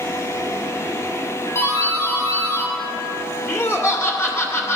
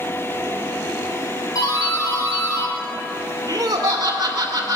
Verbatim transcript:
(no speech)